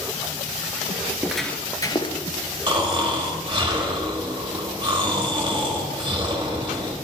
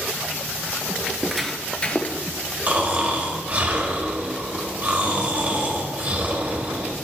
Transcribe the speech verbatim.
(no speech)